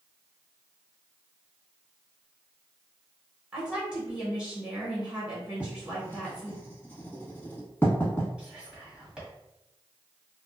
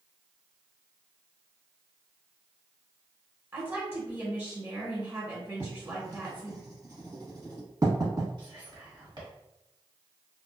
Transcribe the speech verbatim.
I'd like to be a missionary and have adventures like that.